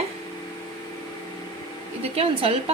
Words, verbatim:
ಇದಕ್ಕೆ ಒಂದು ಸ್ವಲ್ಪ